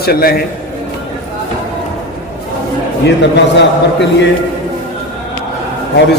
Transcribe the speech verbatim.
चल रहे हैं। ये दरवाजा अकबर के लिए और